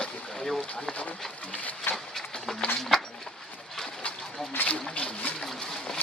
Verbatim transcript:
요 안에 담을